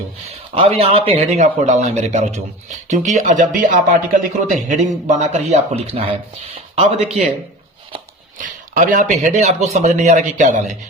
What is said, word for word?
अब यहाँ पे हेडिंग आपको डालना है मेरे प्यारे बच्चों, क्योंकि जब भी आप आर्टिकल लिख रहे हो तो हेडिंग बनाकर ही आपको लिखना है। अब देखिए, अब यहाँ पे हेडिंग आपको समझ नहीं आ रहा कि क्या डालें,